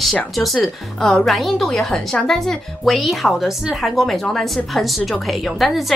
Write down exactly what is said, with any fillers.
像，就是呃软硬度也很像，但是唯一好的是韩国美妆蛋是喷湿就可以用，但是这